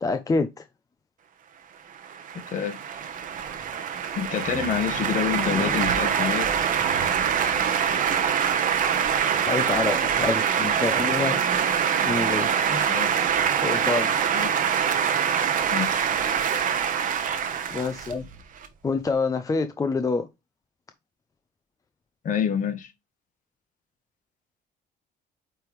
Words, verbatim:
تأكد. انت انت تاني معلش كده قول الدوريات اللي بتحكي عليها. حيث على الإسبانية، إنجليز، وإيطاليا. بس وانت نفيت كل دول. ايوه ماشي.